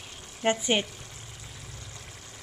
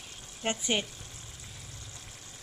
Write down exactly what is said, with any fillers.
That's it.